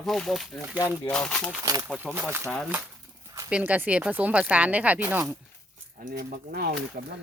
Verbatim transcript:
เขาบ่ปลูกอย่างเดียวเขาปลูกผสมผสานเป็นเกษตรผสมผสานเลยค่ะพี่น้องอันนี้มักนาวนี่กำลัง